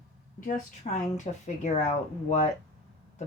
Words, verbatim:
just trying to figure out what the